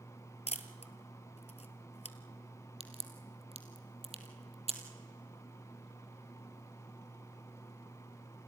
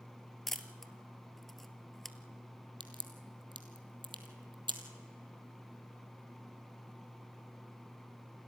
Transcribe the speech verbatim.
(no speech)